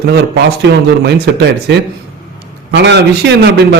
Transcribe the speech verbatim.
எனக்கு ஒரு பாசிட்டிவாக வந்து ஒரு மைண்ட் செட் ஆகிடுச்சு. ஆனால் விஷயம் என்ன அப்படின்னு